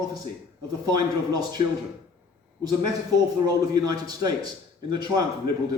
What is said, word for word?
prophecy of the finder of lost children was a metaphor for the role of the United States in the triumph of liberal democracy.